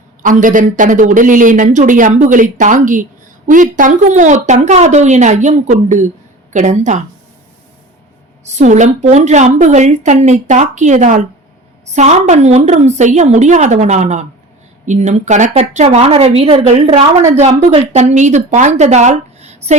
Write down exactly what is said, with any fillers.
அங்கதன் தனது உடலிலே நஞ்சுடைய அம்புகளை தாங்கி உயிர் தங்குமோ தங்காதோ என ஐயம் கொண்டு கிடந்தான். சூளம் போன்ற அம்புகள் தன்னை தாக்கியதால் சாம்பன் ஒன்றும் செய்ய முடியாதவனானான். இன்னும் கணக்கற்ற வானர வீரர்கள் ராவணது அம்புகள் தன் மீது பாய்ந்ததால்